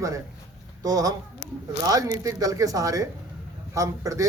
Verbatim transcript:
बने तो हम राजनीतिक दल के सहारे हम प्रदेश